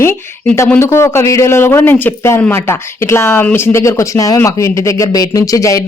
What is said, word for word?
ఇంత ముందుకు ఒక వీడియోలో కూడా నేను చెప్పాను అనమాట, ఇట్లా మిషన్ దగ్గరకు వచ్చినామే మాకు ఇంటి దగ్గర బయట నుంచి